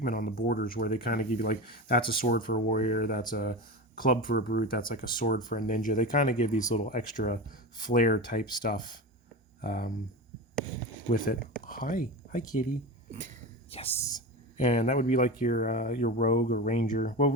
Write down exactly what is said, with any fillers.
on the borders where they kind of give you like, that's a sword for a warrior, that's a club for a brute, that's like a sword for a ninja. They kind of give these little extra flair type stuff um, with it. Hi, hi kitty. Yes. And that would be like your uh, your rogue or ranger. What